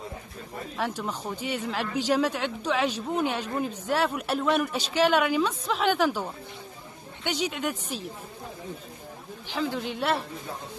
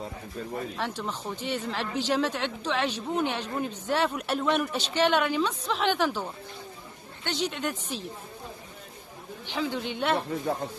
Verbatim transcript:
انتم اخوتي مع البيجامات عدوا عجبوني عجبوني بزاف، والالوان والاشكال راني من الصباح وانا تندور حتى جيت عند هذا السيد الحمد لله.